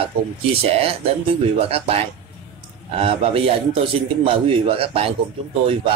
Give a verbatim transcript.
cùng chia sẻ đến quý vị và các bạn. À, và bây giờ chúng tôi xin kính mời quý vị và các bạn cùng chúng tôi vào